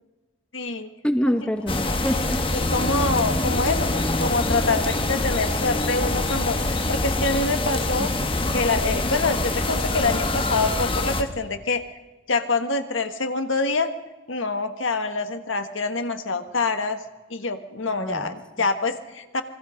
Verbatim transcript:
Sí, Perdón. es como como eso, como tratar de de tener suerte uno cuando porque sí a mí me pasó que la eh, bueno, yo te conté que el año pasado fue por la cuestión de que ya cuando entré el segundo día, no, quedaban las entradas que eran demasiado caras, y yo, no, ya Ay, sí. ya, pues,